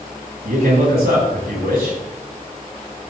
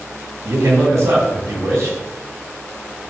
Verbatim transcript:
You can look us up if you wish.